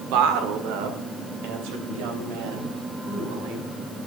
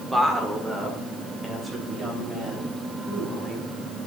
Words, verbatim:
Bottled up, answered the young man gloomily.